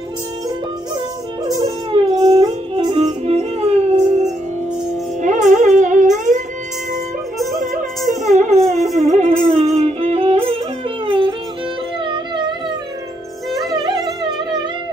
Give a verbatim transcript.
(no speech)